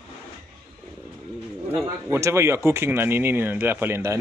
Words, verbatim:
whatever you are cooking na nini inaendelea pale ndani.